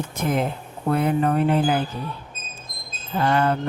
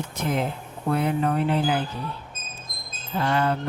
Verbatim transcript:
છે કોઈ નવી નહીં લાગી. આ